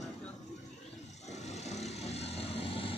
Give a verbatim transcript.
(no speech)